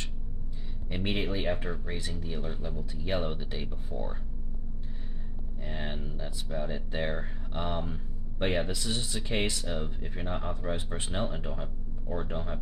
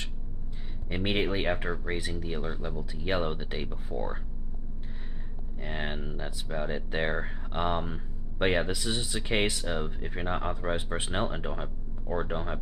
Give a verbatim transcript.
immediately after raising the alert level to yellow the day before. And that's about it there. Um, but yeah, this is just a case of if you're not authorized personnel and don't have or don't have